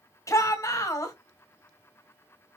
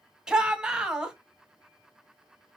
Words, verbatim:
Come on!